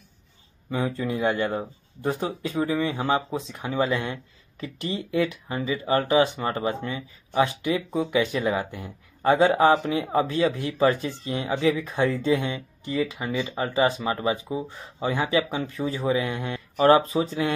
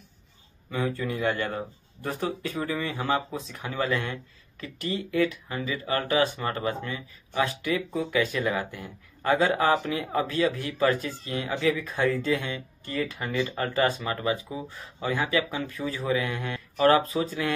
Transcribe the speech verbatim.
मैं हूं चुनीलाल यादव। दोस्तों, इस वीडियो में हम आपको सिखाने वाले हैं कि T eight hundred ultra smart watch में स्टेप को कैसे लगाते हैं। अगर आपने अभी अभी परचेज किए हैं, अभी अभी खरीदे हैं T eight hundred ultra smart watch को और यहाँ पे आप कंफ्यूज हो रहे हैं और आप सोच रहे हैं